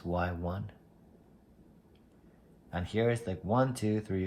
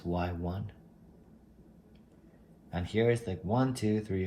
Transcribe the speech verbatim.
y one. And here is like one, two, three,